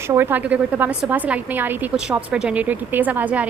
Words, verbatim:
शोर था क्योंकि कोई मैं सुबह से लाइट नहीं आ रही थी, कुछ शॉप्स पर जनरेटर की तेज़ आवाज़ें आ रही